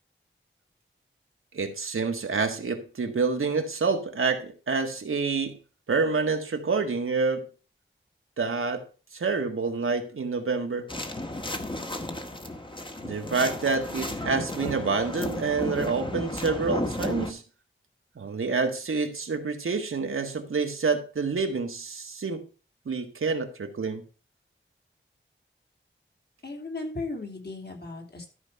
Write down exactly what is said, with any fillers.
It seems as if the building itself acts as a permanent recording of that terrible night in November. The fact that it has been abandoned and reopened several times only adds to its reputation as a place that the living simply cannot reclaim. I remember reading about a